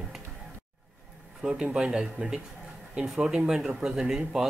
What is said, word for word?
Floating point arithmetic. In floating point representation,